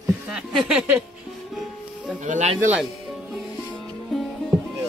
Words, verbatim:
line से line